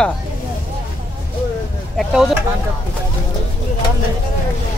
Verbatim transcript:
একটা